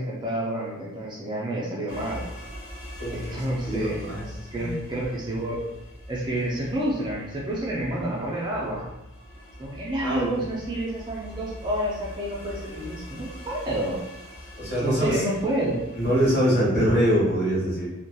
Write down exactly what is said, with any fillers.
Intentaba un arquitecto en Instagram y ha salido mal. Sí, creo, creo que sí. Es que se frustran, se frustran y me mandan a poner agua. Como que no, vos no sirves, estamos dos horas acá y no puedes escribir. No puedo. O sea, no, sabes, no, no le sabes al perreo, podrías decir.